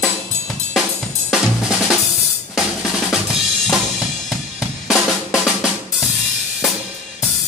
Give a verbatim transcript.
(no speech)